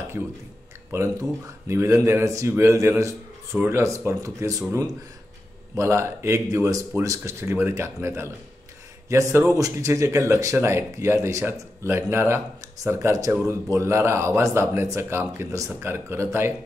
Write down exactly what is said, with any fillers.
बाकी होती, परंतु निवेदन देण्याची वेळ देणं सोडलंच, परंतु ते सोडून मला एक दिवस पोलीस कस्टडीमध्ये टाकण्यात आलं. या सर्व गोष्टीचे जे काही लक्षण आहेत की या देशात लढणारा, सरकारच्या विरुद्ध बोलणारा आवाज दाबण्याचं काम केंद्र सरकार करत आहे.